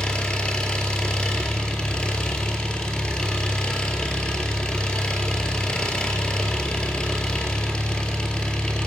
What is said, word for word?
(no speech)